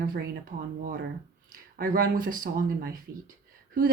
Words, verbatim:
of rain upon water. I run with a song in my feet.